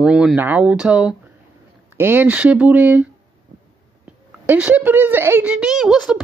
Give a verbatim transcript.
ruin Naruto and Shippuden. And Shippuden is an H D. What's the